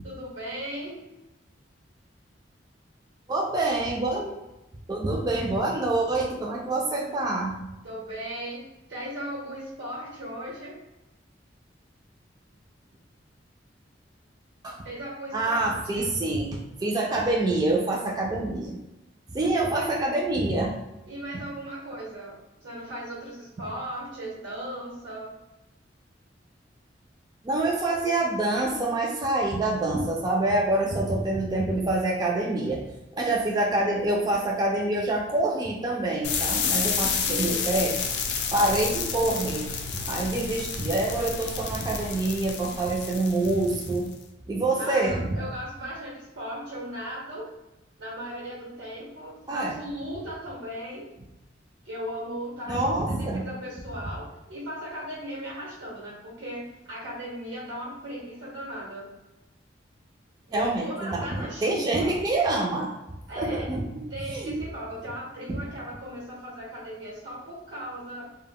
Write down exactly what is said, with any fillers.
Tudo bem? Tô bem, boa... tudo bem, boa noite. Como é que você tá? Tô bem. Fez algum esporte hoje? Fez algum Ah, esporte? fiz sim. Fiz academia, eu faço academia. Sim, eu faço academia. E mais alguma coisa? Você não faz outros esportes, dança? Não, eu fazia dança, mas saí da dança, sabe? Aí agora eu só tô tendo tempo de fazer academia. Mas já fiz academia, eu faço academia, eu já corri também, tá? Mas eu machuquei meu pé, parei de correr. Aí desisti. Aí agora eu tô só na academia, fortalecendo o músculo. E Ah, eu, você? eu gosto bastante de esporte. Eu nado na maioria do tempo. Faço Ah, luta também, que eu amo lutar em defesa nossa! pessoal. E faço academia me arrastando, né? Porque a academia dá uma preguiça danada. Realmente Toda, até dá. na Tem chuva. gente que ama. É, tem gente que se empolga. Eu tenho uma prima que ela começou a fazer academia só por causa